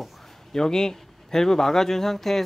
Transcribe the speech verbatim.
여기 밸브 막아준 상태에서